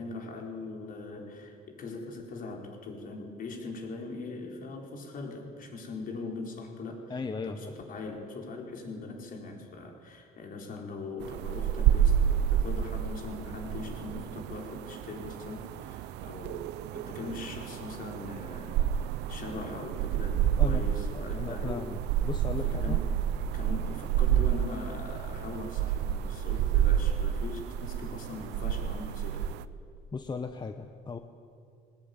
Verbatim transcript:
راح قال آه، كذا كذا كذا على الدكتور، يعني بيشتم شتايم ايه فيها ألفاظ خارجة، مش مثلا بينه وبين صاحبه، لا. ايوه انت ايوه. بصوت عالي، بصوت عالي بحيث ان البنات سمعت. ف يعني مثلا لو اختك مثلا تتفضل حد مثلا حد يشتم اختك ولا تشتري مثلا، او تكلم الشخص مثلا شبح او كده انا كويس، انا لا انا بص اقول لك حاجه. كان كان فكرت بقى ان انا احاول اصاحب، بس قلت بلاش، مفيش ناس كتير اصلا ما ينفعش معاهم كتير. بص اقول لك حاجه، او